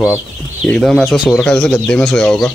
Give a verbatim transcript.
आप एकदम ऐसा सो रखा है जैसे गद्दे में सोया होगा।